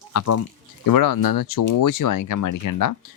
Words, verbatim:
അപ്പം ഇവിടെ വന്നൊന്ന് ചോദിച്ച് വാങ്ങിക്കാൻ മടിക്കണ്ട.